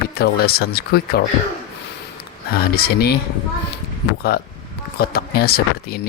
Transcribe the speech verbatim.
computer lessons quicker. Nah, di sini buka kotaknya seperti ini.